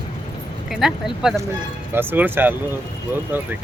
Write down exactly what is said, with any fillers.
ఓకేనా, వెళ్ళిపోదాం. బస్సు కూడా చాలా రోజులు